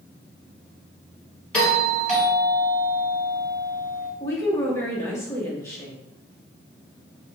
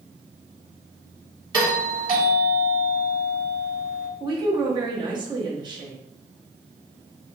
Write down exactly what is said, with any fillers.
We can grow very nicely in the shape.